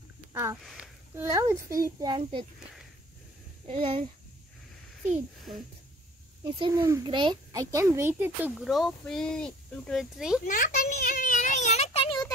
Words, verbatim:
Ah, now it's fully planted. And then seed. Is it in gray? I can wait it to grow fully into a tree.